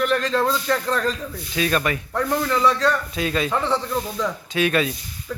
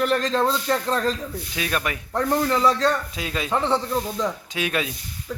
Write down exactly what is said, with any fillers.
ਲੈ ਕੇ ਜਾਵੇ ਤਾਂ ਚੈੱਕ ਕਰਾ ਕੇ ਜਾਵੇ। ਠੀਕ ਆ ਬਾਈ, ਪੰਜਵਾਂ ਮਹੀਨਾ ਲੱਗ ਗਿਆ। ਠੀਕ ਆ ਜੀ, ਸਾਢੇ ਸੱਤ ਕਿਲੋ ਦੁੱਧ ਹੈ। ਠੀਕ ਆ ਜੀ।